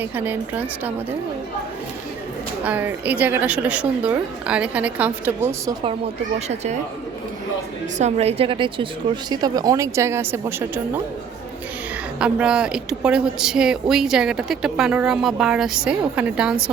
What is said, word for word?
এখানে এন্ট্রান্সটা আমাদের, আর এই জায়গাটা আসলে সুন্দর, আর এখানে কমফোর্টেবল সোফার মতো বসা যায়। সো আমরা এই জায়গাটাই চুজ করছি, তবে অনেক জায়গা আছে বসার জন্য। আমরা একটু পরে হচ্ছে ওই জায়গাটাতে একটা প্যানোরামা বার আছে, ওখানে ডান্স